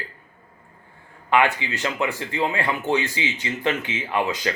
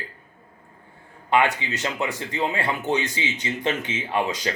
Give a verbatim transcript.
आज की विषम परिस्थितियों में हमको इसी चिंतन की आवश्यकता